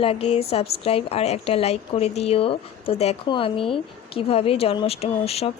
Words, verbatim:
লাগে সাবস্ক্রাইব আর একটা লাইক করে দিও। তো দেখো আমি কিভাবে জন্মাষ্টমী উৎসব